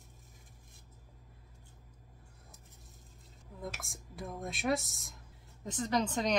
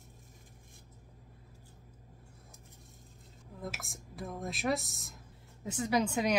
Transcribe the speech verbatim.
Looks delicious. This has been sitting